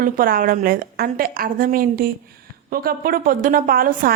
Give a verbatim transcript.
పులుపు రావడం లేదు. అంటే అర్థం ఏంటి? ఒకప్పుడు పొద్దున పాలు